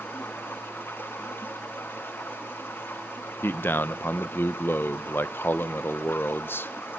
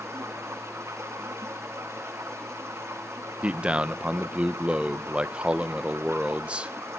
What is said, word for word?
Beat down upon the blue globe like hollow metal worlds.